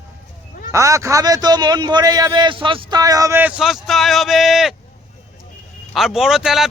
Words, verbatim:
হ্যাঁ খাবে তো মন ভরে যাবে, সস্তায় হবে, সস্তায় হবে। আর বড় তেলা